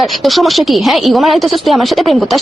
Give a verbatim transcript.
তোর সমস্যা কি? হ্যাঁ, ইগো মারাইতেছিস তুই আমার সাথে প্রেম করতে